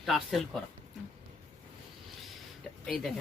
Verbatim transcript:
tassel করা, এই দেখেন